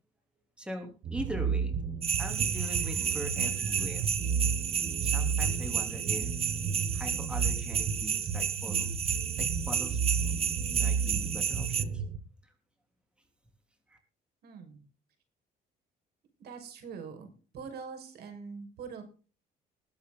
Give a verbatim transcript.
So, either way, I'll be dealing with fur everywhere. Sometimes I wonder if hypoallergenic breeds like follow, like follows might be better options. Hmm, that's true. Poodles and poodle